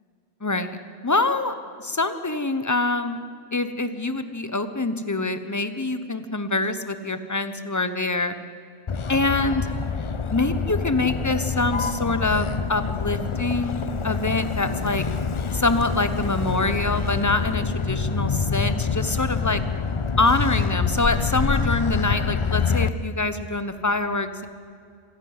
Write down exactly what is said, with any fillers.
Right. Well, something, um, if if you would be open to it, maybe you can converse with your friends who are there, and maybe you can make this some sort of uplifting event that's like somewhat like a memorial, but not in a traditional sense, just sort of like honoring them. So at somewhere during the night, like let's say if you guys are doing the fireworks